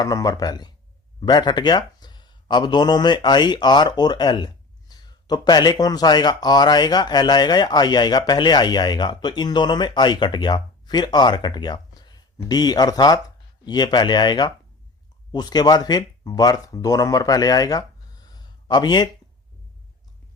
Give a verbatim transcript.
Number पहले बैठ हट गया। अब दोनों में आई, आर और एल, तो पहले कौन सा आएगा, आर आएगा, एल आएगा या आई आएगा, पहले आई आएगा, तो इन दोनों में आई कट गया, फिर आर कट गया, डी अर्थात ये पहले आएगा, उसके बाद फिर बर्थ दो नंबर पहले आएगा। अब ये